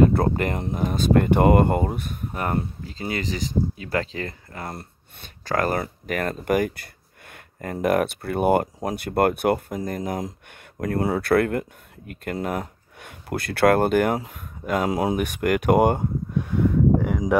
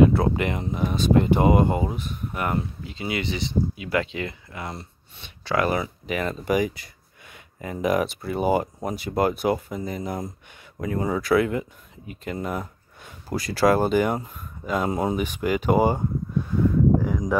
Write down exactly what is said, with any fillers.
drop down uh, spare tyre holders. Um, you can use this, you back your um, trailer down at the beach, and uh, it's pretty light once your boat's off, and then um, when you want to retrieve it, you can uh, push your trailer down um, on this spare tyre, and uh,